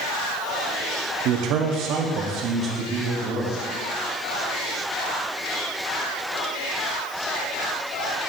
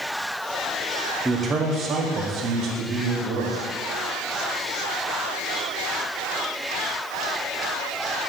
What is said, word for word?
The eternal cycle seems to be your work.